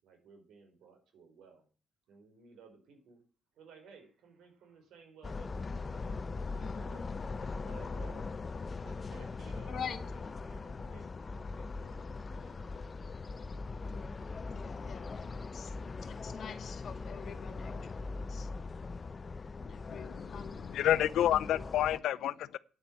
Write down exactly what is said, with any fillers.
like we're being brought to a well. And we meet other people, we're like, hey, come drink from the same well. Right. It's nice of everyone actually. You know, Nego, on that point, I want to tell